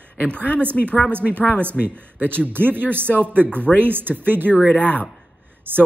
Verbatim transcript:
And promise me, promise me, promise me that you give yourself the grace to figure it out. So